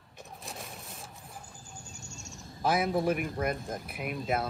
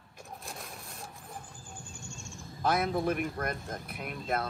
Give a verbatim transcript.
I am the living bread that came down